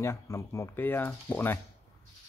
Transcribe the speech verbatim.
nha, là một, một cái bộ này